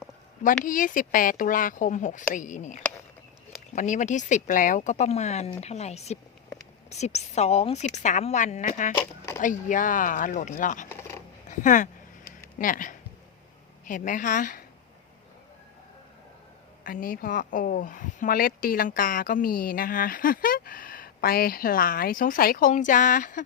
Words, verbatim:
วันที่ยี่สิบแปดตุลาคมหกสี่เนี่ยวันนี้วันที่สิบแล้วก็ประมาณเท่าไหร่สิบสิบสองสิบสามวันนะคะไอ้ย่าหล่นละเนี่ยเห็นไหมคะอันนี้เพราะโอ้เมล็ดตีลังกาก็มีนะคะไปหลายสงสัยคงจะ